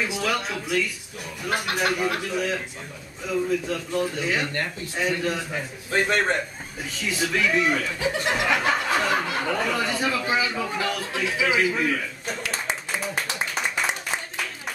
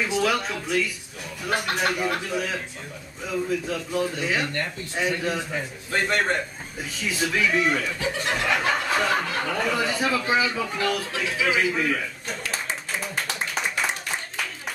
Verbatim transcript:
Welcome, please. The lovely lady in the middle there uh, with uh, blonde hair. And uh, V B rep. She's the V B rep. So, can I just have a round of applause, please, for V B rep?